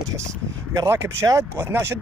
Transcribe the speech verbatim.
تحس راكب شاد واثناء شد